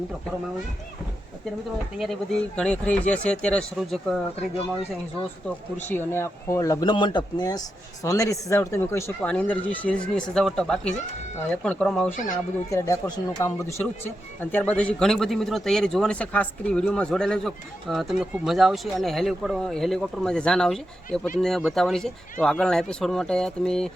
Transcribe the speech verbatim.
મિત્રો કરવામાં આવે છે અત્યારે મિત્રો તૈયારી બધી ઘણી ખરી જે છે અત્યારે શરૂ જ કરી દેવામાં આવી છે. અહીં જોશો તો ખુરશી અને આખો લગ્ન મંડપ ને સોનેરી સજાવટ તમે કહી શકો. આની અંદર જે શેરીની સજાવટ બાકી છે એ પણ કરવામાં આવશે ને આ બધું અત્યારે ડેકોરેશનનું કામ બધું શરૂ જ છે. અને ત્યારબાદ હજી ઘણી બધી મિત્રો તૈયારી જોવાની છે. ખાસ કરી વિડીયોમાં જોડાઈ લેજો, તમને ખૂબ મજા આવશે. અને હેલિકોપ્ટર હેલિકોપ્ટરમાં જે જાન આવશે એ પણ તમને બતાવવાની છે. તો આગળના એપિસોડ માટે તમે